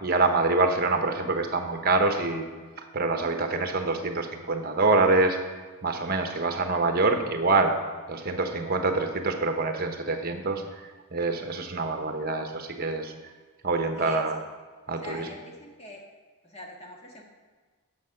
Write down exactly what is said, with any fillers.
Y ahora Madrid y Barcelona, por ejemplo, que están muy caros, y, pero las habitaciones son doscientos cincuenta dólares, más o menos. Si vas a Nueva York, igual, doscientos cincuenta, trescientos, pero ponerse en setecientos, es, eso es una barbaridad. Eso sí que es ahuyentar al, al turismo.